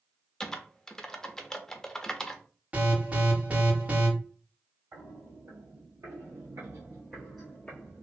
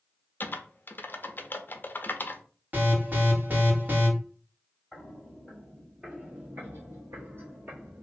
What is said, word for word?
(no speech)